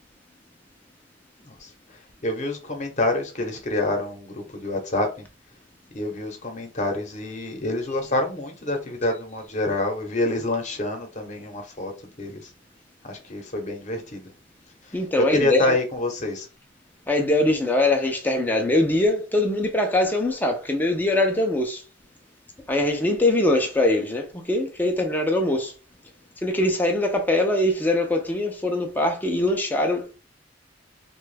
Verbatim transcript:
Nossa. Eu vi os comentários que eles criaram um grupo de WhatsApp e eu vi os comentários e eles gostaram muito da atividade no modo geral. Eu vi eles lanchando também uma foto deles. Acho que foi bem divertido. Então, Eu a queria estar ideia, aí com vocês. a ideia original era a gente terminar meio-dia, todo mundo ir pra casa e almoçar, porque meio-dia é horário de almoço. Aí a gente nem teve lanche pra eles, né? Porque já ia terminar a hora do almoço. Sendo que eles saíram da capela e fizeram a cotinha, foram no parque e lancharam